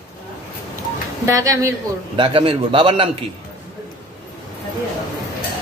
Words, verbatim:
ঢাকা মিরপুর। ঢাকা মিরপুর। বাবার নাম কি?